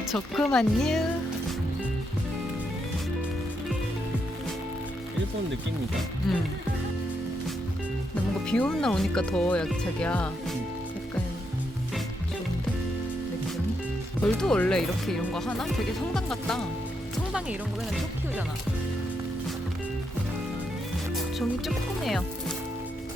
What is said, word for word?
좋구만요. 일본 느낌이다. 응. 근데 뭔가 비 오는 날 오니까 더 자기야. 응. 약간 좋은데? 느낌이? 벌도 원래 이렇게 이런 거 하나? 되게 성당 같다. 성당에 이런 거 맨날 쭉 키우잖아. 종이 조그매요.